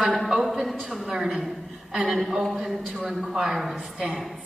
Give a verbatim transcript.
An open to learning and an open to inquiry stance.